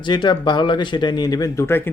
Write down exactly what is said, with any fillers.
যেটা ভালো লাগে সেটাই নিয়ে নেবেন, দুটাই